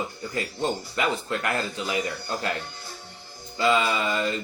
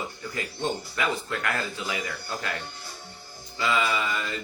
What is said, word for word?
Okay, whoa, that was quick. I had a delay there. Okay. Uh...